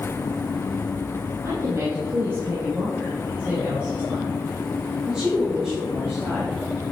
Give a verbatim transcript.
I can beg to please pay me more. Said Elsie's line. But you wish you were shy.